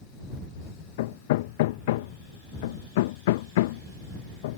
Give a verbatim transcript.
(no speech)